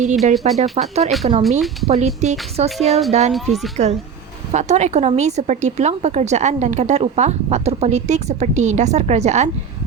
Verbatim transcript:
Terdiri daripada faktor ekonomi, politik, sosial dan fizikal. Faktor ekonomi seperti peluang pekerjaan dan kadar upah, faktor politik seperti dasar kerajaan,